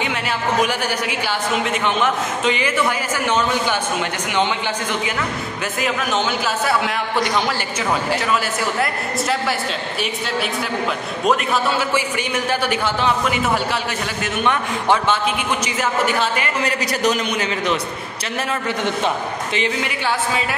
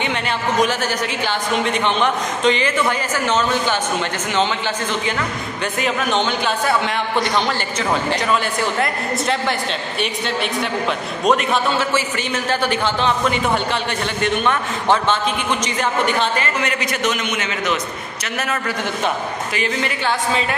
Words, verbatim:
मैंने आपको बोला था जैसा कि क्लासरूम भी दिखाऊंगा, तो ये तो भाई ऐसा नॉर्मल क्लासरूम है, जैसे नॉर्मल क्लासेस होती है ना वैसे ही अपना नॉर्मल क्लास है। अब मैं आपको दिखाऊंगा लेक्चर हॉल। लेक्चर हॉल ऐसे होता है स्टेप बाय स्टेप, एक स्टेप एक स्टेप ऊपर, वो दिखाता हूँ। अगर कोई फ्री मिलता है तो दिखाता हूँ आपको, नहीं तो हल्का हल्का झलक दे दूंगा। और बाकी की कुछ चीज़ें आपको दिखाते हैं। तो मेरे पीछे दो नमूने मेरे दोस्त चंदन और ब्रतदत्ता, तो ये भी मेरे क्लासमेट है।